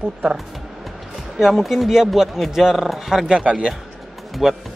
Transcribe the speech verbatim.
putar. Ya mungkin dia buat ngejar harga kali ya, buat